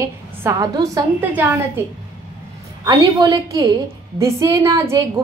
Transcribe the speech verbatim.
साधु संत जानती. आणि बोले की दिसेना जे